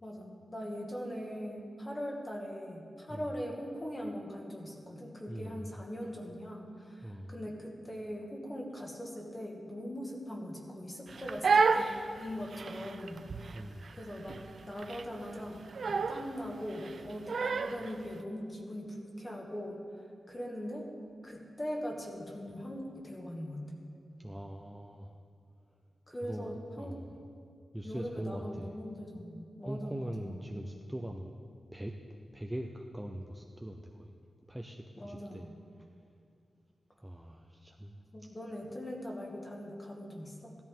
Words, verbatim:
맞아. 나 예전에 팔월 달에, 음, 팔월에 홍콩에 한번 간 적 있었거든. 그게 한 음, 사 년 전이야. 음. 근데 그때 홍콩 갔었을 때 너무 습한 거지. 거의 습도가 진짜 백인 것처럼. 음. 그래서 막 나가자마자 막 땀나고 막 어디 돌아다니기에 너무 기분이 불쾌하고 그랬는데 그때가 지금 점점 한국이 되어가는 것 같아. 아, 그거, 그래서 한국 어, 뉴스에서 여름에 본 것 나가면 같아. 너무 힘들잖아. 맞아, 홍콩은 맞아. 지금 습도가 뭐 백, 백에 가까운 뭐 습도던데 거의. 팔십, 구십대. 맞아. 아, 참. 넌 애틀랜타 말고 다른 데 가본 적 있어?